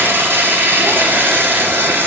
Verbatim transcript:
(no speech)